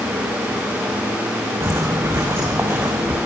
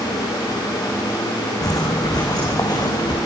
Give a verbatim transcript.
(no speech)